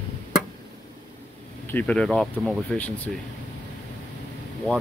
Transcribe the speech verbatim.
keep it at optimal efficiency.